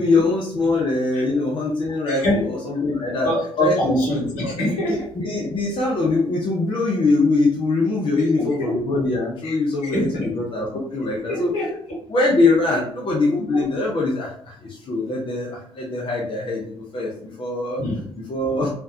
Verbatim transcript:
your own small, uh, you know, hunting rifle or something like that. Come Try come to and shoot. shoot. The, the, the sound of the it will blow you away. It will remove your uniform from your body and throw you somewhere into the gutter or something like that. So when they ran, nobody even blamed them. Everybody's ah, ah, it's true. Let them ah, let them hide their head you know, first before before